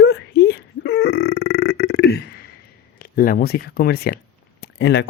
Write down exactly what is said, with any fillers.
La música comercial, en la cual